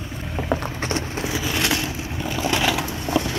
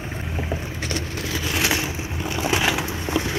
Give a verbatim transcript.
(no speech)